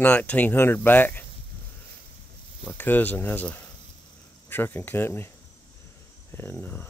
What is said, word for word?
nineteen hundred back. My cousin has a trucking company, and uh,